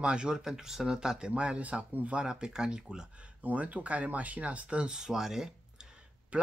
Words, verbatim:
major pentru sănătate, mai ales acum vara pe caniculă. În momentul în care mașina stă în soare,